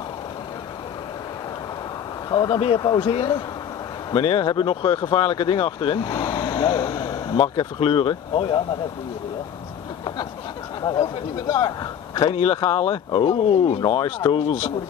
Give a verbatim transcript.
Gaan we dan weer pauzeren? Meneer, heb u nog uh, gevaarlijke dingen achterin? Nee hoor. Nee. Mag ik even gluren? Oh ja, mag even gluren, ja. Mag even gluren. Geen illegale? Oh, nice tools.